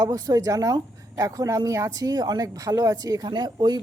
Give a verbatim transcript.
অবশ্যই জানাও। এখন আমি আছি, অনেক ভালো আছি এখানে। ওই